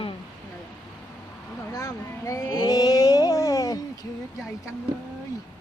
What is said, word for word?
หนึ่งสองสามนี่เค้กใหญ่จังเลย